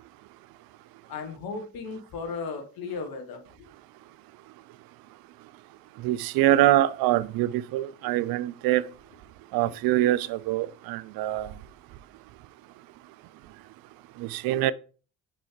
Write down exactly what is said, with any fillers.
I'm hoping for a clear weather. The Sierra are beautiful. I went there a few years ago, and uh, the scenery